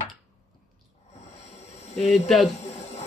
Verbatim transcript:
えーっと